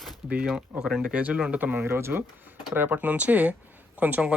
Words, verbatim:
బియ్యం ఒక రెండు కేజీలు వండుతున్నాం ఈరోజు. రేపటి నుంచి కొంచెం